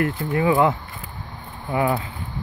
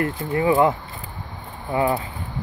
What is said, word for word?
지금 잉어가 아,